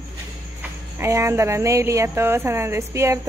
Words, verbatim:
Ahí anda la Nelly, ya todos andan despiertos.